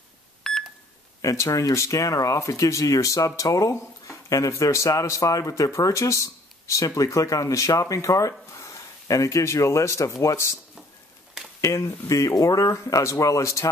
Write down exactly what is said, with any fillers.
and turn your scanner off. It gives you your subtotal, and if they're satisfied with their purchase, simply click on the shopping cart, and it gives you a list of what's in the order as well as